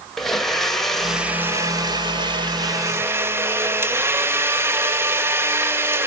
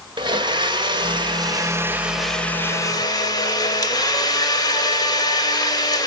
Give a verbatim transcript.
(no speech)